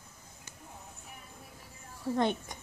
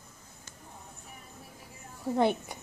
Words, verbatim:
like